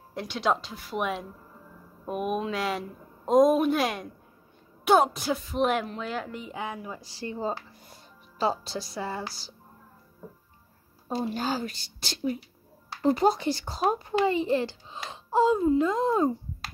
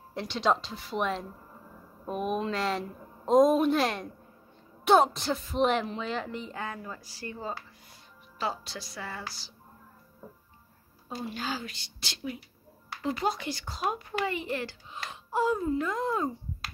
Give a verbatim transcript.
into Doctor Flynn. Oh man, oh man, Doctor Flynn, we're at the end. Let's see what Doctor says. Oh no, the block is cooperated. Oh no.